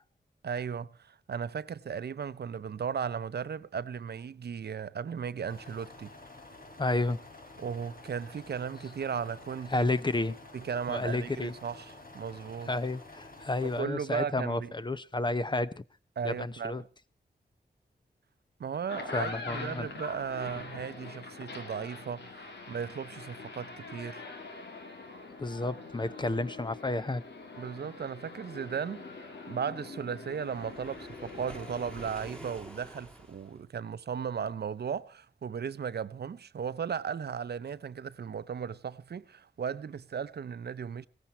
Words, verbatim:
ايوه، انا فاكر تقريبا كنا بندور على مدرب قبل ما يجي قبل ما يجي انشيلوتي. ايوه. وكان في كلام كتير على كونتي، أليجري. في كلام عن أليجري، وأليجري. صح مظبوط. ايوه. ايوه ايوه فكله بقى ساعتها ما كان بي... وافقلوش على اي حاجة. جاب ايوه فعلا. انشيلوتي. ما هو عايز فما هو مدرب بقى هادي، شخصيته ضعيفة، ما يطلبش صفقات كتير. بالظبط، ما يتكلمش معاه في اي حاجة. بالظبط. انا فاكر زيدان بعد الثلاثية لما طلب صفقات وطلب لعيبة ودخل في وكان مصمم على الموضوع، وبيريز ما جابهمش، هو طلع قالها علانية كده في المؤتمر الصحفي، وقدم استقالته من النادي ومشي.